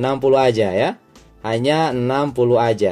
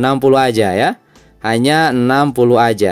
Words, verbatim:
enam puluh aja ya. Hanya enam puluh aja.